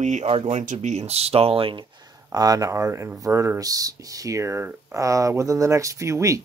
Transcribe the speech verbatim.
we are going to be installing on our inverters here uh, within the next few weeks.